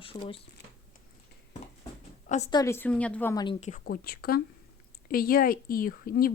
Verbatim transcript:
нашлось. Остались у меня два маленьких котика. Я их не